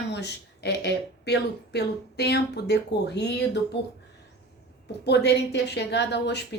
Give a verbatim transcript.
é, é, pelo, pelo tempo decorrido, por, por poderem ter chegado ao hospital.